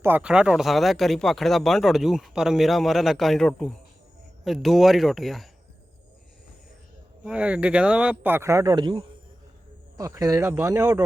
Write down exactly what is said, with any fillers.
ਭਾਖੜਾ ਟੁੱਟ ਸਕਦਾ, ਇੱਕ ਵਾਰੀ ਭਾਖੜੇ ਦਾ ਬੰਨ ਟੁੱਟ ਜੂ, ਪਰ ਮੇਰਾ ਮਾਰਿਆ ਨੱਕਾ ਨਹੀਂ ਟੁੱਟੂ, ਦੋ ਵਾਰੀ ਟੁੱਟ ਗਿਆ। ਮੈਂ ਅੱਗੇ ਕਹਿੰਦਾ ਮੈਂ ਭਾਖੜਾ ਟੁੱਟ ਜੂ, ਭਾਖੜੇ ਦਾ ਜਿਹੜਾ ਬੰਨ ਹੈ ਉਹ